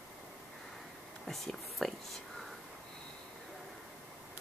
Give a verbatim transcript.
I see a face.